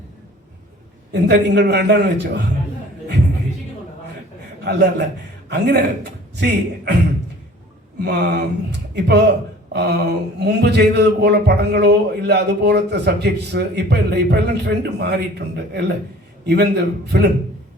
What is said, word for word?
എന്താ നിങ്ങൾ വേണ്ടാന്ന് വെച്ചോ? അല്ല അല്ല അങ്ങനെ സി ഇപ്പോൾ മുമ്പ് ചെയ്തതുപോലെ പടങ്ങളോ ഇല്ല അതുപോലത്തെ സബ്ജക്ട്സ് ഇപ്പം ഇല്ല. ഇപ്പം എല്ലാം ട്രെൻഡ് മാറിയിട്ടുണ്ട് അല്ലേ? Even the film